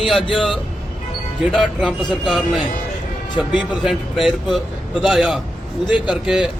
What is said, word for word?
ਅੱਜ ਜਿਹੜਾ ਟਰੰਪ ਸਰਕਾਰ ਨੇ ਛੱਬੀ परसेंट ਟੈਰਿਫ ਵਧਾਇਆ ਉਹਦੇ ਕਰਕੇ